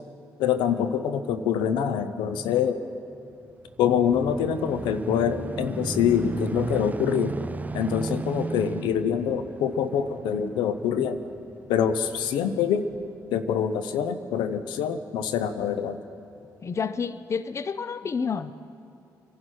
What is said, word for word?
pero tampoco como que ocurre nada. Entonces, como uno no tiene como que el poder en decidir qué es lo que va a ocurrir, entonces como que ir viendo poco a poco qué es lo que va ocurriendo. Pero siento yo que por votaciones, por elecciones, no será la verdad. Yo aquí, yo, yo tengo una opinión.